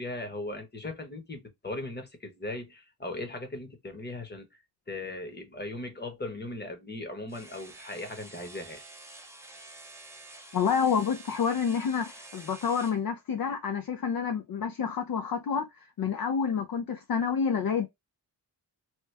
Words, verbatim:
فيها، هو أنتِ شايفة إن أنتِ بتطوّري من نفسِك إزاي، أو إيه الحاجات اللي أنتِ بتعمليها عشان ت يبقى يومِك أفضل من اليوم اللي قبليه عمومًا، أو تحققي حاجة أنتِ عايزاها يعني؟ والله هو بُص، حوار إن إحنا باطوّر من نفسي ده، أنا شايفة إن أنا ماشية خطوة، خطوة من أول ما كنت في ثانوي لغاية